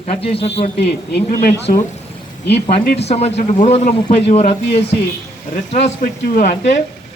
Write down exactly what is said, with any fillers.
cut చేసినటువంటి increments, ఈ పన్నిటికి సంబంధించిన మూడు వందల ముప్పై జీవో రద్దు చేసి రెట్రాస్పెక్టివ్ అంటే